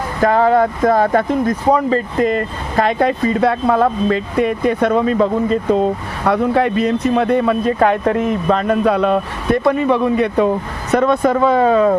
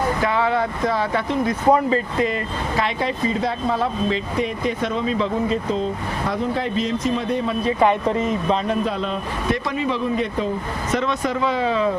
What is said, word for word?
त्या त्या त्यातून रिस्पॉन्ड भेटते, काय काय फीडबॅक मला भेटते ते सर्व मी बघून घेतो. अजून काय बी एम सीमध्ये म्हणजे काहीतरी भांडण झालं ते पण मी बघून घेतो. सर्व सर्व